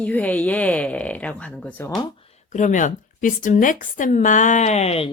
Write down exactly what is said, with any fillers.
기회에 라고 하는 거죠. 그러면 비스듬 넥스트 말